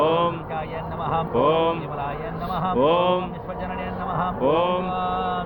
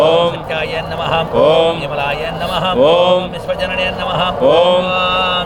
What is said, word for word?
ओम सत्याय नमः ओम विमलाय नमः ओम विश्वजनने नमः ओम